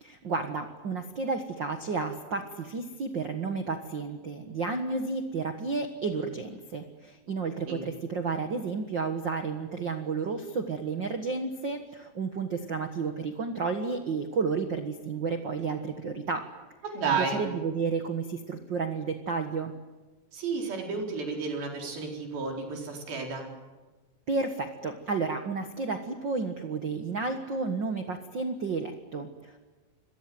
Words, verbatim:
Guarda, una scheda efficace ha spazi fissi per nome paziente, diagnosi, terapie ed urgenze. Inoltre Sì. potresti provare ad esempio a usare un triangolo rosso per le emergenze, un punto esclamativo per i controlli e colori per distinguere poi le altre priorità. Ma Ti dai, piacerebbe vedere come si struttura nel dettaglio? sì, sarebbe utile vedere una versione tipo di questa scheda. Perfetto. Allora, una scheda tipo include in alto nome paziente e letto,